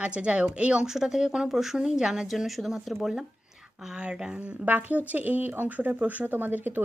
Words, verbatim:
আচ্ছা যাই হোক, এই অংশটা থেকে কোনো প্রশ্ন নেই, জানার জন্য শুধুমাত্র বললাম। আর বাকি হচ্ছে এই অংশটার প্রশ্ন তোমাদেরকে